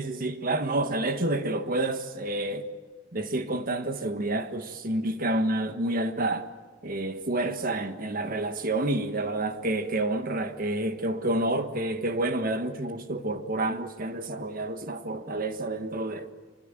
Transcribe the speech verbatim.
Sí, sí, claro, no, o sea, el hecho de que lo puedas eh, decir con tanta seguridad, pues indica una muy alta eh, fuerza en, en la relación y de verdad que, que honra, que, que, que honor, que, que bueno, me da mucho gusto por, por ambos que han desarrollado esta fortaleza dentro de